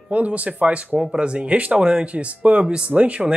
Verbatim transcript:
Quando você faz compras em restaurantes, pubs, lanchonetes,